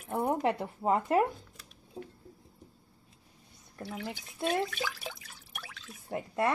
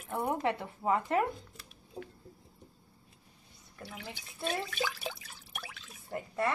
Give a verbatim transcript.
a little bit of water. Just gonna mix this just like that.